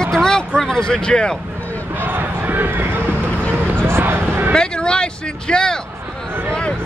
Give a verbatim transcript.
Put the real criminals in jail. Megan Rice in jail.